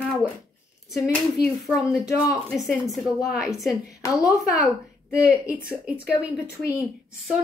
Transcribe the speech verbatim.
power to move you from the darkness into the light. And I love how the it's it's going between sun